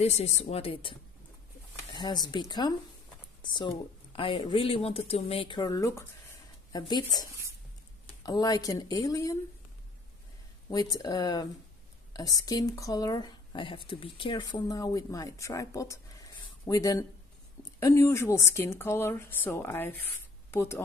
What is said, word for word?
This is what it has become. So I really wanted to make her look a bit like an alien with uh, a skin color. I have to be careful now with my tripod, with an unusual skin color. So I've put on